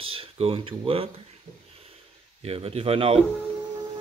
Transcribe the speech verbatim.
going to work. Yeah, but if I now